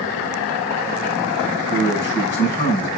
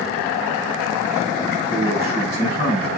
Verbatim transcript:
They were troops in Hungary.